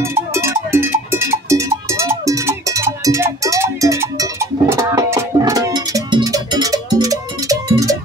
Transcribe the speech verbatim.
(no speech)